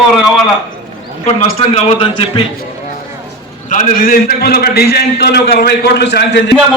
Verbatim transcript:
కావాలా, ఇప్పుడు నష్టం కావద్దని చెప్పి దాన్ని ఇంతకుముందు ఒక డిజైన్ తో ఒక అరవై కోట్లు శాంక్షన్